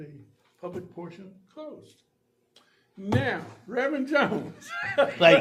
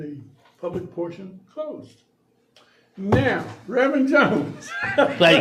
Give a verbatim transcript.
The public portion closed. Now, Reverend Jones. Thank